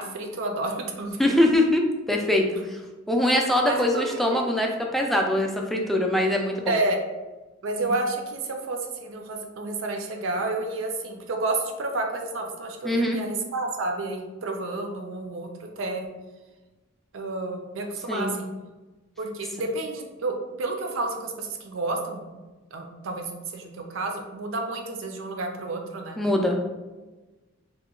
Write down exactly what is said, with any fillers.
Frito eu adoro também. Perfeito. O ruim é só depois o estômago, né? Fica pesado essa fritura, mas é muito bom. É, mas eu acho que se eu fosse assim num, num restaurante legal, eu ia assim, porque eu gosto de provar coisas novas, então acho que eu ia me uhum. arriscar, sabe? Aí provando um ou outro até uh, me acostumar, Sim. assim. Porque Sim. depende, eu, pelo que eu falo assim, com as pessoas que gostam, talvez não seja o teu caso, muda muito às vezes de um lugar para o outro, né? Muda.